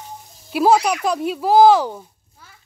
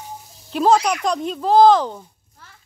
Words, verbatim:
Cái mô chọp chọp hi vô.